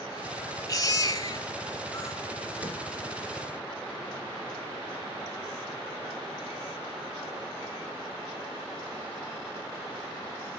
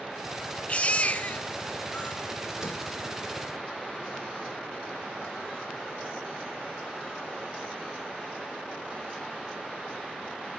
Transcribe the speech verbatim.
(no speech)